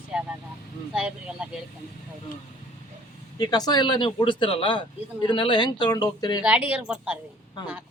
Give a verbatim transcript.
ಸಾಹೇಬ್ರಿಗೆಲ್ಲ ಹೇಳ್ಕೊಂಡು ಈ ಕಸ ಎಲ್ಲ ನೀವು ಗುಡಿಸ್ತಿರಲ್ಲ ಇದನ್ನೆಲ್ಲ ಹೆಂಗ್ ತಗೊಂಡ್ ಹೋಗ್ತೀರಿ? ಗಾಡಿಗೆ ಬರ್ತಾರ್ರಿ.